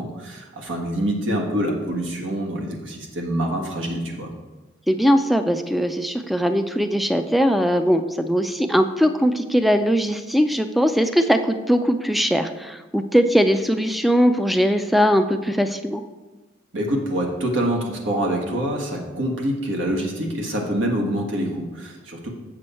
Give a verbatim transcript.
afin de limiter un peu la pollution dans les écosystèmes marins fragiles, tu vois? C'est bien ça, parce que c'est sûr que ramener tous les déchets à terre, heu, bon, ça doit aussi un peu compliquer la logistique, je pense. Est-ce que ça coûte beaucoup plus cher? Ou peut-être il y a des solutions pour gérer ça un peu plus facilement? Bah, écoute, pour être totalement transparent avec toi, ça complique la logistique et ça peut même augmenter les coûts. Surtout